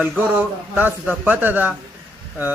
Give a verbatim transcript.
ملګرو تاسو ته پته ده